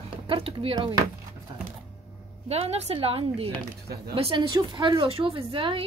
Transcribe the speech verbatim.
كارته كبير قوي. ده نفس اللي عندي بس انا شوف حلوه، شوف ازاي